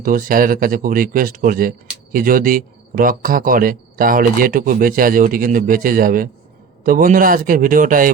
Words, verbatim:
তো স্যারের কাছে খুব রিকোয়েস্ট করছে কি যদি রক্ষা করে তাহলে যেটুকু বেঁচে আছে ওটি কিন্তু বেঁচে যাবে। তো বন্ধুরা আজকের ভিডিওটা